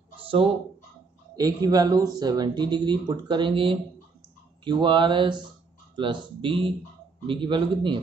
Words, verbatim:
सो ए की value seventy degree put करेंगे, Q R S plus B, B की value कितनी है